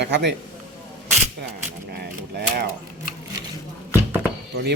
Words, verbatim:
นะครับนี่นั่นไงหลุดแล้วตัวนี้